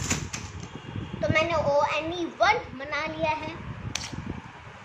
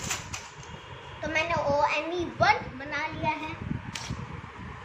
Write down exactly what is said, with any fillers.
तो मैंने O N E word बना लिया है।